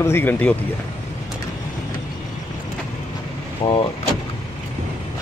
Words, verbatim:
की गारंटी होती है। और